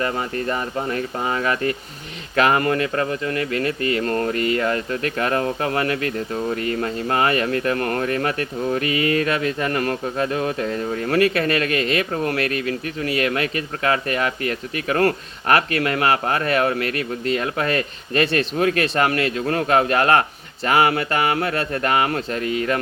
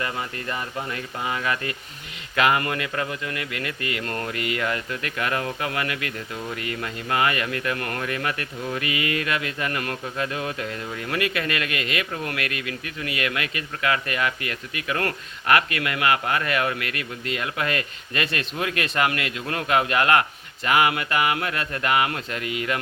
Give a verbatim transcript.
मति दर्पण कृपागति कामुनि प्रभुचुनि बिनती मोरी स्तुति करो कवन विध तोरी महिमा यमित मोरी मति थोरी रवि सन्मुख कदो तोरी। मुनि कहने लगे, हे प्रभु मेरी विनती सुनिए, मैं किस प्रकार से आपकी स्तुति करूं? आपकी महिमा अपार है और मेरी बुद्धि अल्प है। जैसे सूर्य के सामने जुगनों का उजाला, श्याम ताम रथ दाम शरीरम